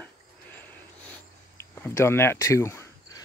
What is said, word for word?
I've done that too.